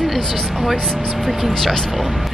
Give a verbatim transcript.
It's just always freaking stressful.